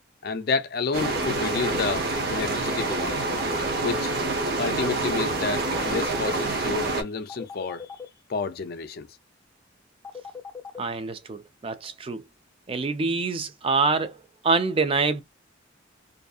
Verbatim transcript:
and that alone could reduce the electricity bill, which ultimately means that less fossil fuel consumption for power generations. I understood. That's true. L E Ds are undeniable